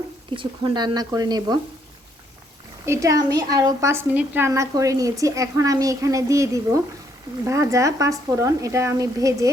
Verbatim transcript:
কিছুক্ষণ রান্না করে নেব। এটা আমি আরও পাঁচ মিনিট রান্না করে নিয়েছি। এখন আমি এখানে দিয়ে দিব ভাজা পাঁচফোড়ন। এটা আমি ভেজে